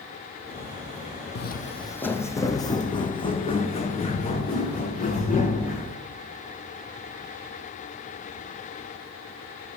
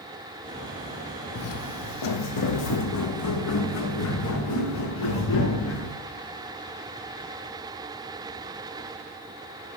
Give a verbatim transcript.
(no speech)